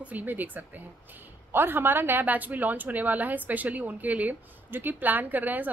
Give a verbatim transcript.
Free में देख सकते हैं। और हमारा नया बैच भी लॉन्च होने वाला है स्पेशली उनके लिए जो कि प्लान कर रहे हैं